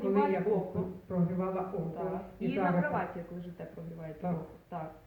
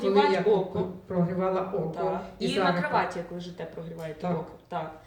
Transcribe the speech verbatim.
коли я око. прогрівала око. Так. І, і зараз... на кроваті, як лежите, прогріваєте так. око. Так.